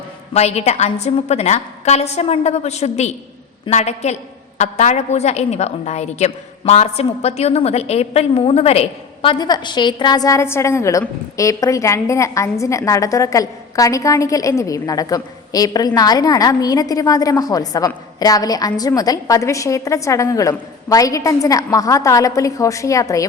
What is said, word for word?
വൈകിട്ട് അഞ്ച് മുപ്പതിന് കലശമണ്ഡപ ശുദ്ധി, നടക്കൽ, അത്താഴപൂജ എന്നിവ ഉണ്ടായിരിക്കും. മാർച്ച് മുപ്പത്തിയൊന്ന് മുതൽ ഏപ്രിൽ മൂന്ന് വരെ പതിവ് ക്ഷേത്രാചാര ചടങ്ങുകളും ഏപ്രിൽ രണ്ടിന് അഞ്ചിന് നടതുറക്കൽ, കണി കാണിക്കൽ എന്നിവയും നടക്കും. ഏപ്രിൽ നാലിനാണ് മീനത്തിരുവാതിര മഹോത്സവം. രാവിലെ അഞ്ചു മുതൽ പതിവ് ക്ഷേത്ര ചടങ്ങുകളും വൈകിട്ട് അഞ്ചിന് മഹാതാലപ്പൊലി ഘോഷയാത്രയും